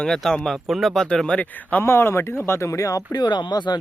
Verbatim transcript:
தான் அம்மா பொண்ணை பார்த்துற மாதிரி அம்மாவால் மட்டும்தான் பார்த்துக்க முடியும். அப்படி ஒரு அம்மா